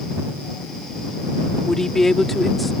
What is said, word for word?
Would he be able to ins